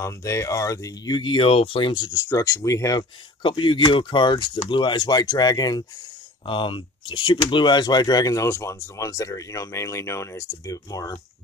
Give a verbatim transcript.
Um, they are the Yu-Gi-Oh! Flames of Destruction. We have a couple Yu-Gi-Oh! Cards, the Blue Eyes White Dragon, um, the Super Blue Eyes White Dragon, those ones, the ones that are, you know, mainly known as the more